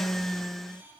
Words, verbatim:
(no speech)